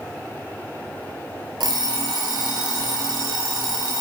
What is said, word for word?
(no speech)